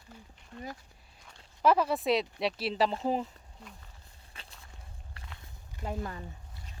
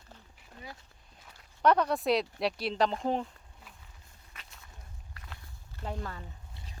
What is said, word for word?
ป้าพักเกษตรอยากกินตำบักหุ่งไรมัน